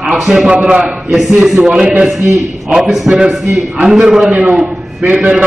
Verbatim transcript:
అక్షయ పాత్ర SC SC volunteers కి office పేరర్స్ కి అందరూ కూడా నేను పేరు పేరుగా